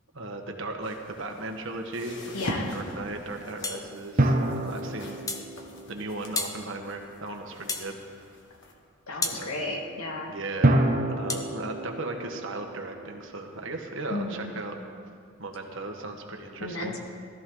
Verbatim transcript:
Uh, the dark, like the Batman trilogy. Yeah. Dark Knight, Dark Knight Rises. Uh, I've seen the new one, Oppenheimer. That one was pretty good. That was great. Yeah. Yeah. Um, uh, definitely like his style of directing. So I guess yeah, I'll check out Memento. Sounds pretty interesting. Memento.